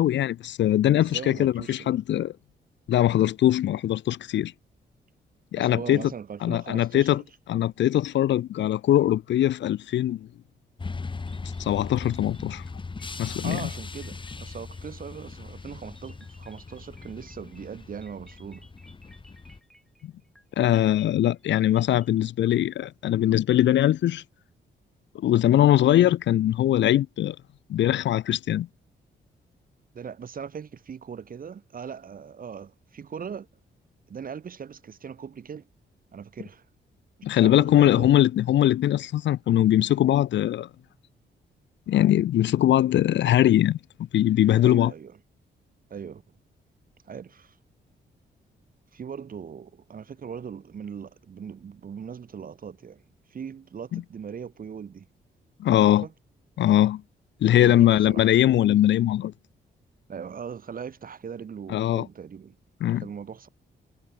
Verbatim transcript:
قوي يعني، بس داني الفش كده كده مفيش حد. لا ما حضرتوش ما حضرتوش كتير. يعني انا هو ابتديت أت- مثلا في انا انا ابتديت أت- ألفين وخمستاشر. انا ابتديت اتفرج على كرة اوروبية في ألفين وسبعتاشر تمنتاشر مثلا اه يعني. عشان كده. بس هو كنت لسه أقول أصل في ألفين وخمستاشر كان لسه بيأدي يعني مع برشلونة. آه لا يعني مثلا بالنسبة لي، آه، انا بالنسبة لي داني الفش وزمان وانا صغير كان هو لعيب آه، بيرخم على كريستيانو. ده لا، بس انا فاكر في كوره كده، اه لا اه آه، في كوره داني الفيش لابس كريستيانو كوبري كده، انا فاكرها. خلي شفتها بالك، هم برضو. هم الاثنين هم الاثنين اساسا كانوا بيمسكوا بعض، آه، يعني بيمسكوا بعض آه، هري يعني، بي- بيبهدلوا ايوه بعض. ايوه ايوه عارف. في برضو انا فاكر برضو من الل- بن- بمناسبة اللقطات يعني، في لقطة دي ماريا وبويول دي، اه عارفها؟ اه اللي هي دي لما لما بصراحة نيموا لما نيموا على الارض. اه خلاها يفتح كده رجله اه. فوق تقريبا. مم. كان الموضوع صعب.